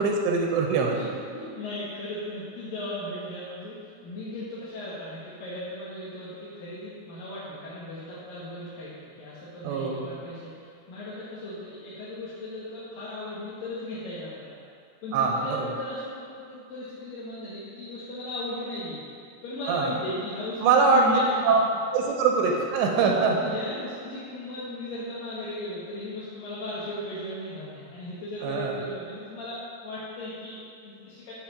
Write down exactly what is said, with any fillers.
थोडीच खरेदी करून यावं. नाही, खरंच नक्कीच जावा, भेट द्या. म्हणजे मी गेलतो कशाला आणि ते पहिल्यांदा माझं इथं होतं, की खरेदी मला वाटलं कारण बजेट आपलं अगोदरच टाईट आहे, की असं पण नाही, की हो. बाबा पैसे माझ्या डोक्यात कसं होतं, की एखादी गोष्ट जर का फार आवडली तरच घेता येईल आपल्याला. पण हां, बरोबर. तिथं जर अशी कुठेतरी परिस्थिती निर्माण झाली, की ती गोष्ट मला आवडली नाहीये. पण मला हां. माहिती आहे, की ह्या वस्तूची मला किंमत वाटलं पैसे भरपूर आहेत. हां, की ह्या वस्तूची किंमत मी जर का माघारी गेलो, तर ही वस्तू मला बाराशे रुपये शिवाय मिळणार नाही आणि इथं जर का घेतलं, तर म्हणजे तिथं मला वाटतंय, की तशी काही